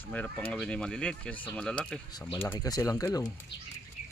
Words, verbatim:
Mayroon pang gawin yung maliliit kasi sa malalaki. Sa malaki kasi lang galaw.